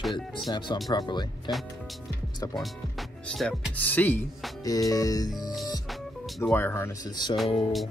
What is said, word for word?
it snaps on properly, okay? Step one. Step C is the wire harnesses. So